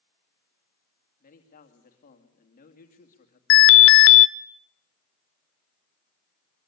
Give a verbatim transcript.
Many thousands had fallen, and no new troops were cut.